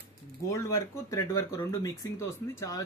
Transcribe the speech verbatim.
Gold work thread work రెండు mixing తో వస్తుంది. చాలా